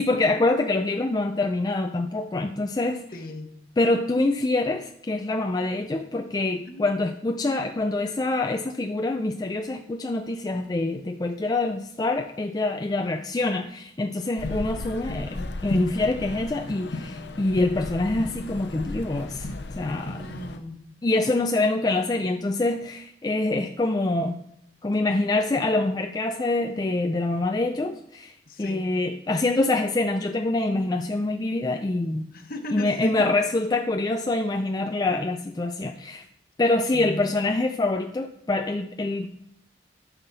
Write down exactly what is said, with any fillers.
porque acuérdate que los libros no han terminado tampoco, entonces, Sí. pero tú infieres que es la mamá de ellos porque cuando escucha, cuando esa, esa figura misteriosa escucha noticias de, de cualquiera de los Stark, ella, ella reacciona. Entonces uno asume, eh, infiere que es ella y, y el personaje es así como que Dios, o sea, y eso no se ve nunca en la serie. Entonces es, es como, como imaginarse a la mujer que hace de, de la mamá de ellos. Sí. Eh, haciendo esas escenas. Yo tengo una imaginación muy vívida y, y, me, y me resulta curioso imaginar la, la situación. Pero sí, el personaje favorito, el, el